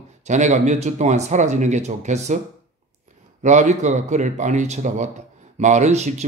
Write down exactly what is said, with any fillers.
자네가 몇 주 동안 사라지는 게 좋겠어? 라비카가 그를 빤히 쳐다봤다. 말은 쉽지